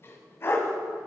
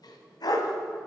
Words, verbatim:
(no speech)